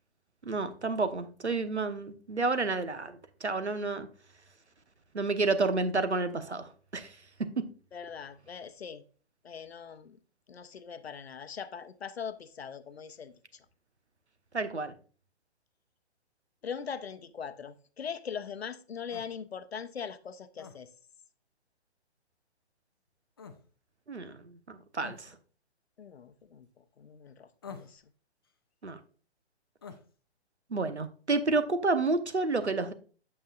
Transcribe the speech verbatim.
No, tampoco. Soy ma de ahora en adelante. Chao, no no no me quiero atormentar con el pasado. ¿Verdad? Eh, sí, eh, no, no sirve para nada. Ya pa- pasado pisado, como dice el dicho. Tal cual. Pregunta treinta y cuatro. ¿Crees que los demás no le dan importancia a las cosas que haces? No, no, falso. No, yo tampoco, no me enrosco en eso. No. Bueno, ¿te preocupa mucho lo que los